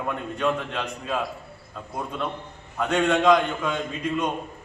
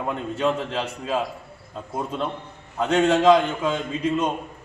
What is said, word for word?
విజయవంతం చేయాల్సిందిగా కోరుతున్నాం. అదేవిధంగా ఈ యొక్క మీటింగ్లో